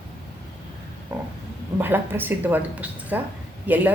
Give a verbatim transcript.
ಬಹಳ ಪ್ರಸಿದ್ಧವಾದ ಪುಸ್ತಕ. ಎಲ್ಲ